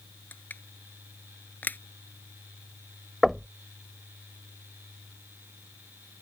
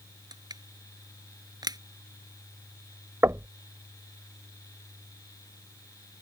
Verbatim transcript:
(no speech)